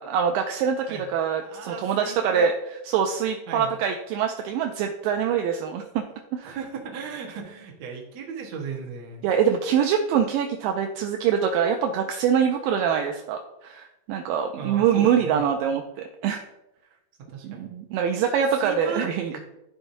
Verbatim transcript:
あの、学生の時とか、その友達とかで、そう、スイッはいはい。パーとか行きましたけど、今絶対に無理ですもん。いや、いけるでしょ、全いや、然。え、でもきゅうじゅっぷんケーキ食べ続けるとか、やっぱ学生の胃袋じゃないですか。なんか、ああ、むそうで無理だなっすね。て思って。さ、確かに。うん、なんか居酒屋とかで、スイパーっなんかて